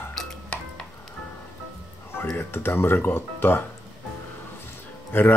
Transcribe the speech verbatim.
Oi, että tämmöisen kun ottaa erä